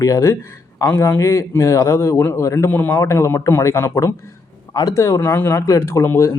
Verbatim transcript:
முடியாது. ஆங்காங்கே அதாவது ஒரு ரெண்டு மூணு மாவட்டங்களில் மட்டும் மழை காணப்படும். அடுத்த ஒரு நான்கு நாட்கள் எடுத்துக்கொள்ளும் போது